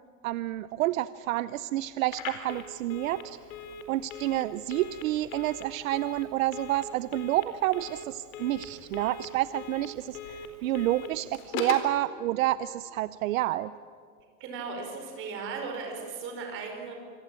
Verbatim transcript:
am Runterfahren ist, nicht vielleicht doch halluziniert und Dinge sieht wie Engelserscheinungen oder sowas. Also gelogen, glaube ich, ist es nicht. Ne? Ich weiß halt nur nicht, ist es biologisch erklärbar oder ist es halt real? Genau, ist es real oder ist es so eine eigene